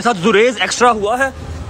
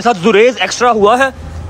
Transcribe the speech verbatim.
साथ जुरेज एक्स्ट्रा हुआ है।